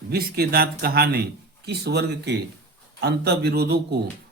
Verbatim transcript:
विष के दांत कहाने किस वर्ग के अंतर्विरोधों को